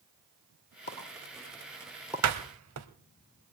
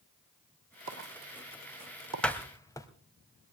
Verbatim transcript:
(no speech)